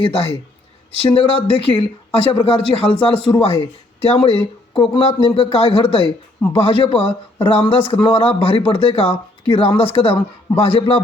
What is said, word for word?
येत आहे. शिंदगडात देखील अशा प्रकारची हालचाल सुरू आहे. त्यामुळे कोकणात नेमकं काय घडतं आहे? भाजप रामदास कदमांना भारी पडते का की रामदास कदम भाजपला